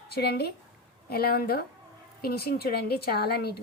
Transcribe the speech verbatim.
చూడండి ఎలా ఉందో ఫినిషింగ్ చూడండి, చాలా నీట్